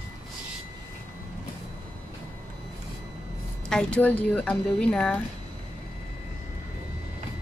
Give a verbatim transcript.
I told you I'm the winner.